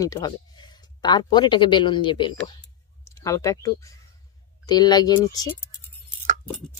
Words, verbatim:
নিতে হবে। তারপর এটাকে বেলুন দিয়ে বেলবো। হালকা একটু তেল লাগিয়ে নিচ্ছি।